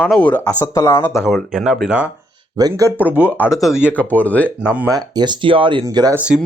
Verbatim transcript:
ஆன ஒரு அசத்தலான தகவல் என்ன அப்படின்னா, வெங்கட் பிரபு அடுத்தது இயக்க போகிறது நம்ம எஸ்டிஆர் என்கிற சிம்